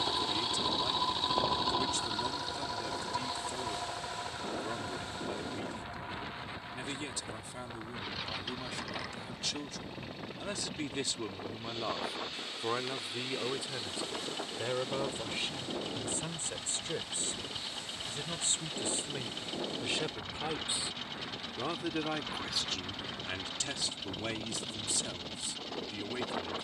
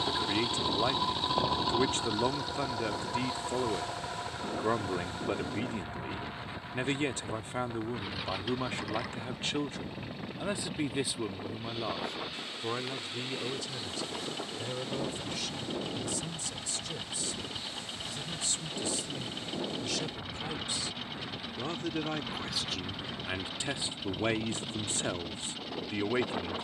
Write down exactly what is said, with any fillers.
creating lightning, to which the long thunder indeed followeth, grumbling but obediently. Never yet have I found a woman by whom I should like to have children, unless it be this woman whom I love, for I love thee, O eternity. There above are sheep and sunset strips. Is it not sweet to sleep, the shepherd pipes? Rather did I question and test the ways themselves, the awakening